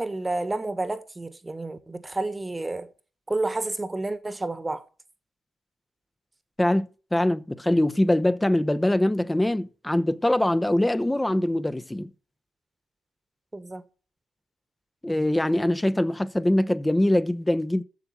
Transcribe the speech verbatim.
اللامبالاة كتير، يعني بتخلي كله حاسس ما كلنا شبه بعض. فعلا فعلا بتخلي، وفي بلبله بتعمل بلبله جامده كمان عند الطلبه وعند اولياء الامور وعند المدرسين. بالظبط. آه، يعني انا شايفه المحادثه بينا كانت جميله جدا جدا